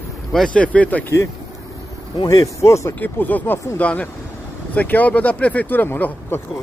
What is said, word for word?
Vai ser feito aqui um reforço aqui para os outros não afundar, né? Isso aqui é obra da prefeitura, mano.